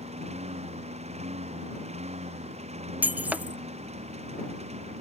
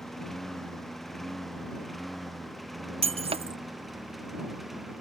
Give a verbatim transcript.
(no speech)